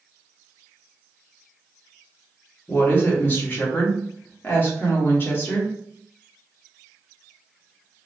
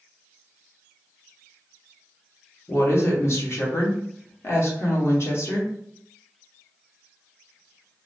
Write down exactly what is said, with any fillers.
"What is it, Mister Shepherd?" asked Colonel Winchester.